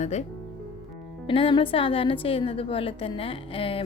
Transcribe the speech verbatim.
പിന്നെ നമ്മൾ സാധാരണ ചെയ്യുന്നത് പോലെ തന്നെ